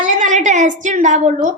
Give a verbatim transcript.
നല്ല നല്ല ടേസ്റ്റ് ഉണ്ടാവുള്ളൂ.